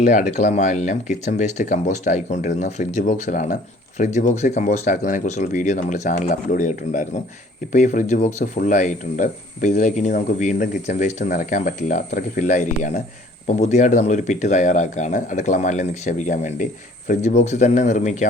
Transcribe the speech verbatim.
അടുക്കള മാലിന്യം kitchen waste compost ആയിക്കൊണ്ടിരുന്ന fridge ബോക്സിലാണ്. Fridge box compost ആക്കുന്നതിനെക്കുറിച്ചുള്ള video നമ്മുടെ ചാനലിൽ അപ്ലോഡ് ചെയ്തിട്ടുണ്ടായിരുന്നു. ഇപ്പോൾ ഈ ഫ്രിഡ്ജ് ബോക്സ് ഫുള്ളായിട്ടുണ്ട്. അപ്പോൾ ഇതിലേക്ക് ഇനി നമുക്ക് വീണ്ടും കിച്ചൺ വേസ്റ്റ് നിറയ്ക്കാൻ പറ്റില്ല, അത്രയ്ക്ക് ഫില്ലായിരിക്കുകയാണ്. അപ്പം പുതിയതായിട്ട് നമ്മളൊരു പിറ്റ് തയ്യാറാക്കുകയാണ് അടുക്കള മാലിന്യം നിക്ഷേപിക്കാൻ വേണ്ടി. ഫ്രിഡ്ജ് ബോക്സിൽ തന്നെ നിർമ്മിക്കാം